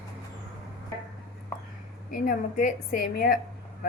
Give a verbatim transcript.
ഇനി നമുക്ക് സേമിയ